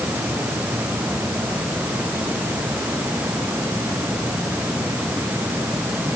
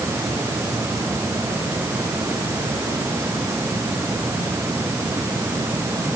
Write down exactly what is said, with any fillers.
(no speech)